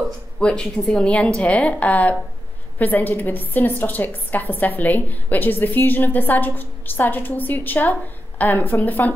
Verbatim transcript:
which you can see on the end here, uh, presented with synostotic scaphocephaly, which is the fusion of the sagittal, sagittal suture um, from the front